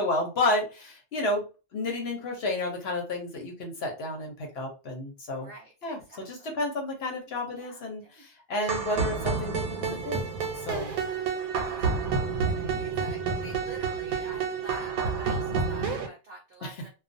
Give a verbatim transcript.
well, but, you know, knitting and crocheting are the kind of things that you can set down and pick up, and so, Right, yeah, so it just exactly. depends on the kind of job it is Yeah, and yeah. and whether it's something that you wanna do, so I totally agree with you. I mean, literally, I have thought nobody else has thought, but I've talked to lots of